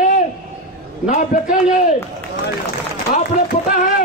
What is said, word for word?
ना बिकेंगे, आपने पता है।